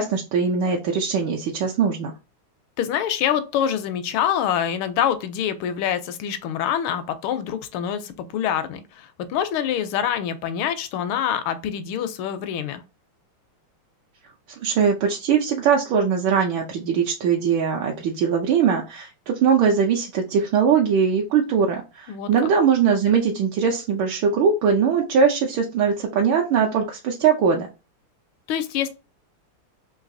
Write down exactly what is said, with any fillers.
ясно, что именно это решение сейчас нужно. Ты знаешь, я вот тоже замечала, иногда вот идея появляется слишком рано, а потом вдруг становится популярной. Вот можно ли заранее понять, что она опередила свое время? Слушай, почти всегда сложно заранее определить, что идея опередила время. Тут многое зависит от технологии и культуры. Вот Иногда как. можно заметить интерес небольшой группы, но чаще все становится понятно только спустя годы. То есть, если